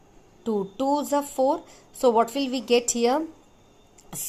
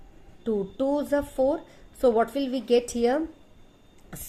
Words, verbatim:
two twos are four. So what will we get here?